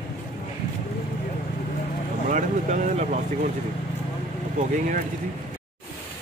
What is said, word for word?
നമ്മളവിടെ നിൽക്കാൻ പ്ലാസ്റ്റിക് മേടിച്ചിട്ട് പുക ഇങ്ങനെ അടിച്ചിട്ട്